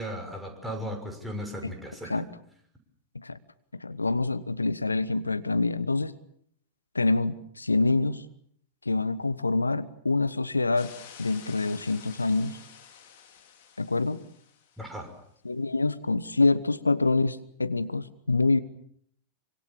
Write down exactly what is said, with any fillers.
adaptado a cuestiones étnicas. Exacto, exacto, exacto. Vamos a utilizar el ejemplo del tranvía. Entonces, tenemos cien niños que van a conformar una sociedad dentro de doscientos años, ¿de acuerdo? Ajá. cien niños con ciertos patrones étnicos muy